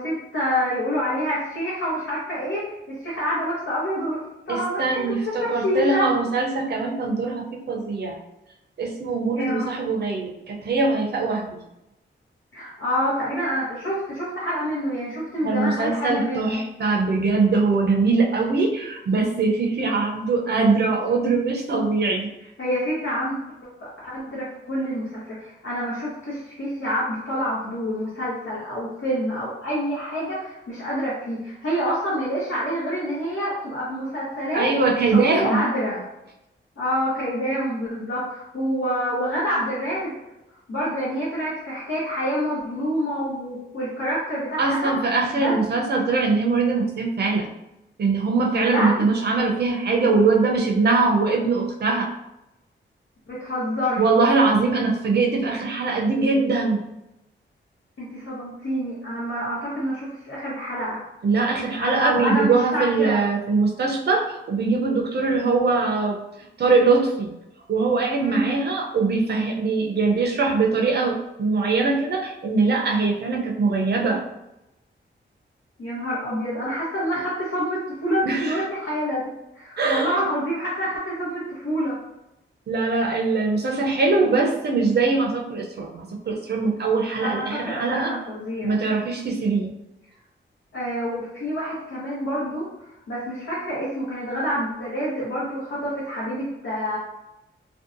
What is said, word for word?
ست يقولوا عليها الشيخه ومش عارفه ايه، الشيخه قاعده لابسه ابيض وطبعا ما استني، بتلبسش افتكرت لها تفسيره. مسلسل كمان كان دورها فيه فظيع، اسمه مولد ايه؟ وصاحبه ميت، كانت هي وهيفاء وهبي. اه تقريبا انا شفت شفت حلقه منه، يعني شفت من كان زمان قوي حاجه مسلسل منه. تحفة بجد، هو جميل قوي. بس في عنده قادرة قدر مش طبيعي. هي فكره عنده قادره في كل المسلسلات. انا ما شفتش فيفي عبد طالعه في دور مسلسل او فيلم او اي حاجه مش قادره فيه. هي اصلا ما يليش عليها غير ان هي تبقى في مسلسلات أيوة شخصيه كيداهم. قادره. اه كيداهم بالظبط. و- وغادة عبد الرازق برضه، يعني هي طلعت في حكايه حياه مظلومه و- والكاركتر بتاعها ده. أصلا في آخر لا المسلسل طلع إن هي مريضة نفسيا فعلا، إن هما فعلا ما بجد، كانوش عملوا فيها حاجة، والواد ده مش ابنها، هو ابن أختها. بتهزري؟ والله العظيم أنا اتفاجئت في آخر حلقة دي جدا. انتي صدمتيني، انا ما اعتقد ما شفتش اخر حلقه. لا، آخر حلقة او انا مش بيجيبوها في فاكره. ال- في المستشفى، وبيجيبوا الدكتور اللي هو طارق لطفي، وهو قاعد مم. معاها وبيفهم بي- يعني بيشرح بطريقة معينة كده إن لا هي فعلا كانت مغيبة. يا نهار ابيض، انا حاسه ان انا خدت صدمه طفوله دلوقتي حالا. والله العظيم حاسه ان انا خدت صدمه طفوله. لا لا، المسلسل حلو بس مش زي مساق الإصرار. مساق الإصرار من أول حلقة انا لآخر مسلسل الاسرار حلقة كان ما فظيع. تعرفيش تسيبيه. آه وفي واحد كمان برضو، بس مش فاكره اسمه، كانت غادة عبد الرازق برضو خطفت حبيبه